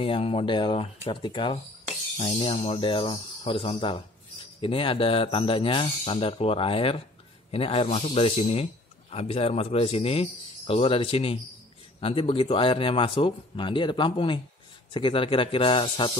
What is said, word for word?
yang model vertikal. Nah, ini yang model horizontal. Ini ada tandanya, tanda keluar air. Ini air masuk dari sini. Habis air masuk dari sini, keluar dari sini. Nanti begitu airnya masuk, nah dia ada pelampung nih. Sekitar kira-kira satu